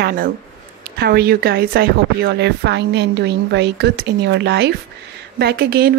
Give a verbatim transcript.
channel. How are you guys? I hope you all are fine and doing very good in your life. Back again